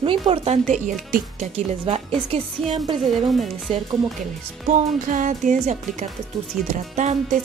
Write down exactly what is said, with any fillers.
Lo importante y el tip que aquí les va es que siempre se debe humedecer como que la esponja, tienes que aplicarte tus hidratantes,